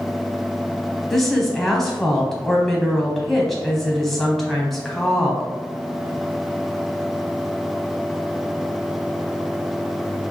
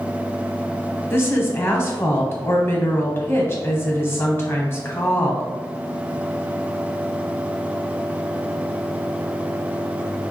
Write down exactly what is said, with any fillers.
This is asphalt, or mineral pitch, as it is sometimes called.